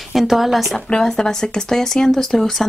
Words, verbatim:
En todas las pruebas de base que estoy haciendo, estoy usando